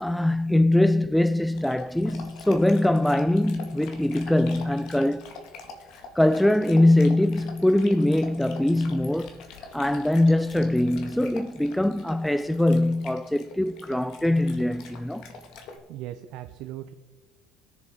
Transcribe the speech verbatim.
uh, interest-based strategies. So when combining with ethical and cult- cultural initiatives, could we make the peace more and than just a dream? So it becomes a feasible, objective, grounded in reality. You know. Yes, absolutely.